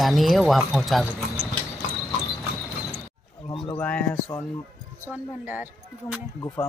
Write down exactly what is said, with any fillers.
जानी है वहाँ पहुँचा भी देंगे। अब हम लोग आए हैं सोन सोन भंडार घूमने गुफा